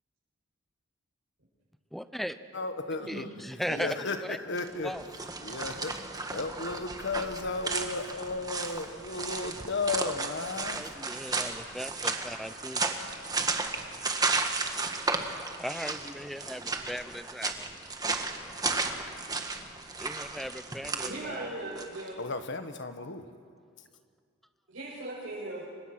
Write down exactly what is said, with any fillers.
What? Oh, what? Oh. Because I was a little dumb, man. I heard you in here having family time. You here having family time. I was having family time for who?